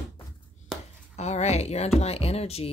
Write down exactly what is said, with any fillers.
All right, your underlying energy